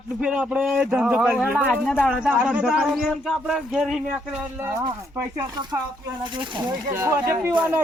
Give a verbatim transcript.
ફેર આપણે ધંધો કરીએ આજના દાડા ધંધો કરીએ આપણે ઘેર નીકળે એટલે પૈસા તો ખાવા પીવાના જોઈશે પીવાના